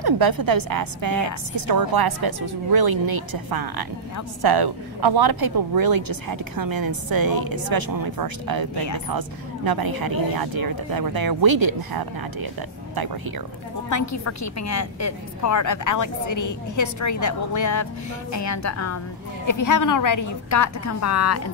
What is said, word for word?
in both of those aspects, yeah. historical aspects, was really neat to find. Yep. So a lot of people really just had to come in and see, especially when we first opened, yes. because nobody had any idea that they were there. We didn't have an idea that they were here. Well, thank you for keeping it. It's part of Alex City history that will live. And um, if you haven't already, you've got to come by and